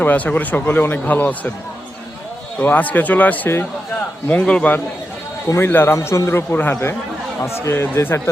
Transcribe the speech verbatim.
সবাই আশা করি সকলে অনেক ভালো আছেন। তো আজকে চলে আসছি মঙ্গলবার কুমিল্লা রামচন্দ্রপুর হাটে। আজকে যে সাইডটা